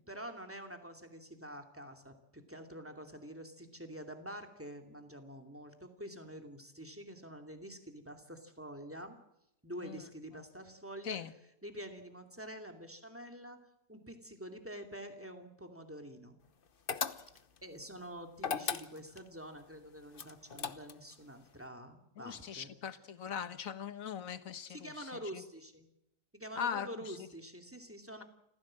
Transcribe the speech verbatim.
Però non è una cosa che si fa a casa, più che altro una cosa di rosticceria da bar che mangiamo molto. Qui sono i rustici, che sono dei dischi di pasta sfoglia, due Mm. dischi di pasta sfoglia, Sì. ripieni di mozzarella, besciamella, un pizzico di pepe e un pomodorino. E sono tipici di questa zona, credo che non li facciano da nessun'altra Rustici parte. particolari, hanno un nome questi Si chiamano rustici? rustici, si chiamano Ah, proprio rustici. rustici, sì, sì, sono